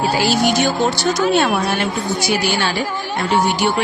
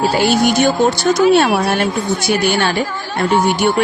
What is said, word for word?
এই ভিডিও করছো তুমি আমার, একটু গুছিয়ে দে না রে, আমি একটু ভিডিও